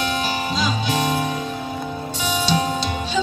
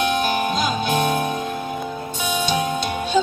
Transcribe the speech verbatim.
(no speech)